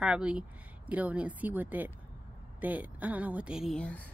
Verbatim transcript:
probably get over there and see what that, that, I don't know what that is.